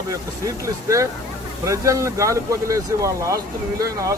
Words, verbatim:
సీట్లు ఇస్తే ప్రజల్ని గాలికి వదిలేసి వాళ్ళ ఆస్తులు విలువైన